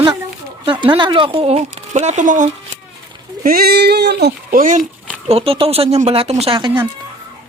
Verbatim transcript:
Na, na, nanalo ako, oh. Balato mo, oh. Eh, yun, yun, oh. Oh, yun. Oh, two thousand yan. Balato mo sa akin yan.